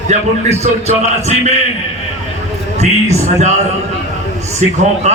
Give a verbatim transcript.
जब उन्नीस सौ चौरासी में तीस हजार सिखों का